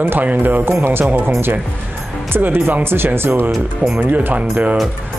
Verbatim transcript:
跟团员的共同生活空间，这个地方之前是我们乐团的